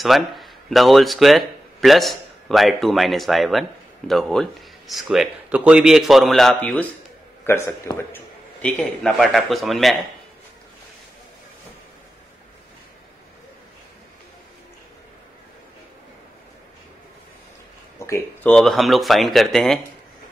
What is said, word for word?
one the whole square plus y two minus y one the whole square। तो कोई भी एक formula आप यूज कर सकते हो बच्चों, ठीक है। इतना पार्ट आपको समझ में आया। ओके, तो अब हम लोग फाइंड करते हैं